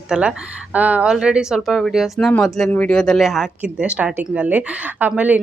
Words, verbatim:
ಇತ್ತಲ್ಲ, ಆಲ್ರೆಡಿ ಸ್ವಲ್ಪ ವಿಡಿಯೋಸ್ನ ಮೊದಲಿನ ವಿಡಿಯೋದಲ್ಲೇ ಹಾಕಿದ್ದೆ ಸ್ಟಾರ್ಟಿಂಗಲ್ಲಿ. ಆಮೇಲೆ